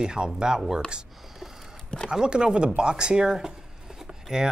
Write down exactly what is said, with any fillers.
See how that works. I'm looking over the box here, and